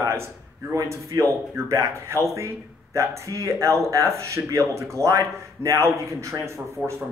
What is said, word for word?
Guys, you're going to feel your back healthy. That T L F should be able to glide. Now you can transfer force from